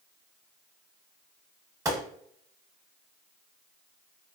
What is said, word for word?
(no speech)